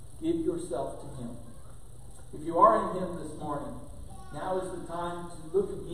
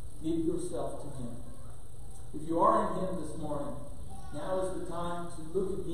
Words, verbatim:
Give yourself to Him. If you are in Him this morning, now is the time to look again.